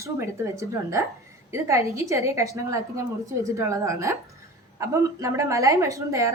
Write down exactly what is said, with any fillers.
Mushroom എടുത്ത് വെച്ചിട്ടുണ്ട്. ഇത് കഴുകി ചെറിയ കഷ്ണങ്ങളാക്കി ഞാൻ മുറിച്ച് വെച്ചിട്ടുള്ളതാണ്. അപ്പം നമ്മുടെ മലായ് മഷ്റൂം തയ്യാറാക്കി